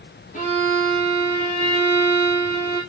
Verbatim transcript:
(no speech)